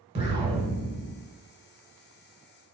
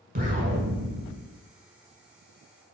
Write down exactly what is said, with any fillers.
(no speech)